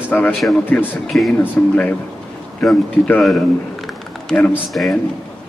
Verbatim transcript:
Där känner till Sekine som blev dömd till döden genom stening.